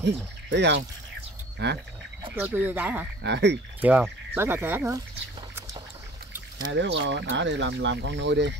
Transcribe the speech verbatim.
Biết không? Hả? Cô tôi vô đây hả? Ừ. Chịu không? Bớt thịt nữa. Hai đứa vào ở đi làm làm con nuôi đi.